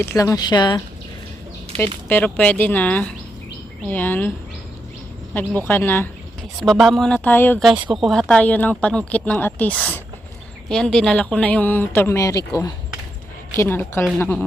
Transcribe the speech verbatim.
Ito lang siya. Pero pwede na. Ayan. Nagbuka na. Baba muna tayo guys. Kukuha tayo ng panungkit ng atis. Ayan, dinala ko na yung turmeric oh. Kinalkal ng